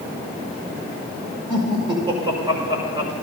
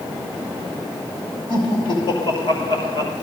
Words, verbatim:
(no speech)